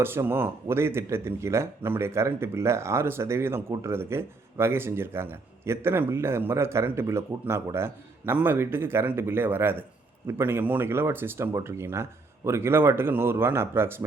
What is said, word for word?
வருஷமும் உதய திட்டத்தின் கீழே நம்முடைய கரண்ட்டு பில்லை ஆறு சதவீதம் கூட்டுறதுக்கு வகை செஞ்சுருக்காங்க. எத்தனை பில்லு முறை கரண்ட்டு பில்லை கூட்டினா கூட நம்ம வீட்டுக்கு கரண்ட்டு பில்லே வராது. இப்போ நீங்கள் மூணு கிலோவாட் சிஸ்டம் போட்டிருக்கீங்கன்னா ஒரு கிலோவாட்டுக்கு நூறுரூவான்னு அப்ராக்சிமேட்